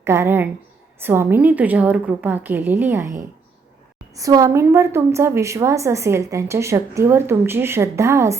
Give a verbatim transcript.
कारण स्वामींनी तुझ्यावर कृपा केलेली आहे. स्वामींवर तुमचा विश्वास असेल, त्यांच्या शक्तीवर तुमची श्रद्धा असेल